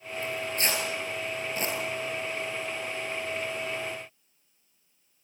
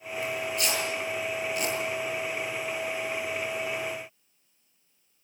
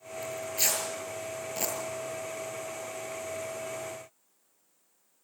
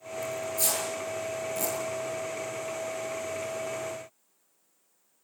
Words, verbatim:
(no speech)